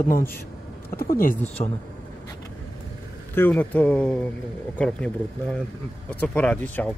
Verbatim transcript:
zewnątrz, a tylko nie jest zniszczony. Tył no to no, okropnie brudny, a co poradzić, ciao.